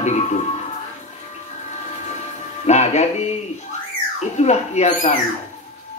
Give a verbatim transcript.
begitu. Nah, jadi itulah kiasan